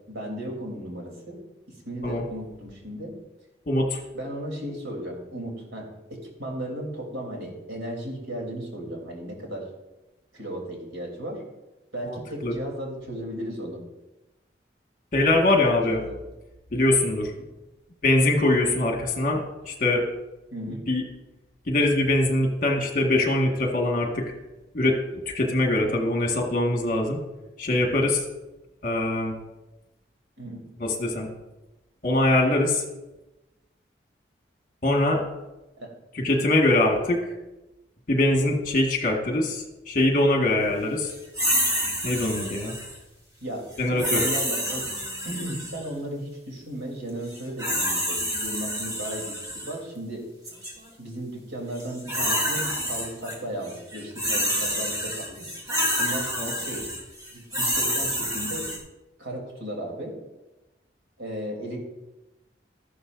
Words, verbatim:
Bende yok onun numarası. İsmini de Tamam. unuttum şimdi. Umut. Ben ona şeyi soracağım. Umut. Ha, ekipmanlarının toplam hani enerji ihtiyacını soracağım. Hani ne kadar kilovata ihtiyacı var. Belki tek Mantıklı. cihazla da çözebiliriz onu. Şeyler var ya abi, biliyorsundur. Benzin koyuyorsun arkasına. İşte Hı hı. bir gideriz bir benzinlikten işte beş on litre falan artık üret tüketime göre tabii onu hesaplamamız lazım. Şey yaparız. eee, Hı. nasıl desem? Onu ayarlarız. Sonra E, tüketime göre artık bir benzin şeyi çıkartırız. Şeyi de ona göre ayarlarız. Neydi onun adı ya? Ya sen Jeneratörü. onlarla sen onları hiç düşünme. Jeneratörü de bulmakın daha iyi bir fikri var. Şimdi bizim dükkanlardan bir tanesini sağlık takla yaptık. Beşlik sağlık takla yaptık. Bunlar sana şey, dikdörtgen şeklinde kara kutular abi. Ee,